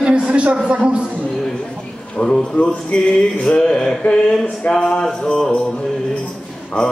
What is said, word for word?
Jest Ryszard Zagórski. Ród ludzki grzechem skażony,